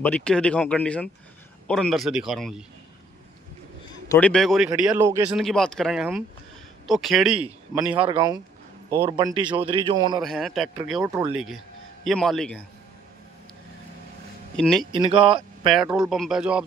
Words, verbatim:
बारीकी से दिखाऊँ कंडीशन और अंदर से दिखा रहा हूँ जी। थोड़ी बेगोरी खड़ी है। लोकेशन की बात करेंगे हम तो खेड़ी मनिहार गांव और बंटी चौधरी जो ओनर हैं ट्रैक्टर के और ट्रॉली के, ये मालिक हैं। इन इनका पेट्रोल पंप है जो आप